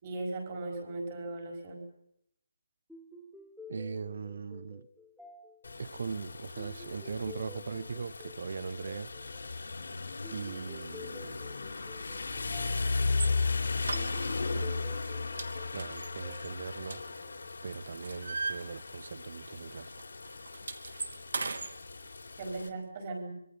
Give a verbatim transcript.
Y esa como es un método de evaluación. Em, es con, o sea, es entregar un trabajo práctico que todavía no entregué. Y nada, después de entenderlo, pero también estudiando los conceptos vistos en clase. Ya empezaste, o sea,